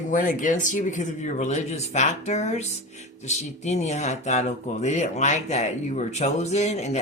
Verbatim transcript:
went against you because of your religious factors. They didn't like that you were chosen and that